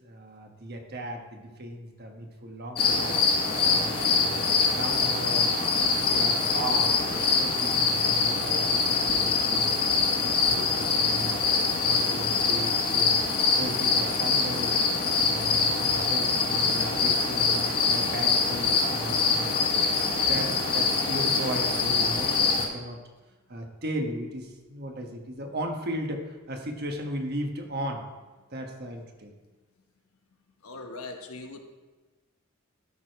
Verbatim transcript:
uh, the attack, the defense, the midfield, long midfield, now the pass, the shooting, and the defensive position, one of the great uh, goalkeeper Samuel, and then on the breakthrough, the back post, and that that pure joy and the emotions I cannot uh, tell you. It is what I say. It is an on-field uh, situation we lived on. That's the I have to tell. All right. So you would